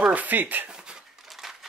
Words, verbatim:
Rubber feet.